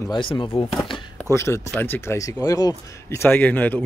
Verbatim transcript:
weiß nicht mehr wo, kostet zwanzig, dreißig Euro. Ich zeige euch noch